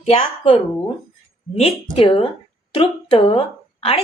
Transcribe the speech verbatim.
त्याग करून नित्य तृप्त आणि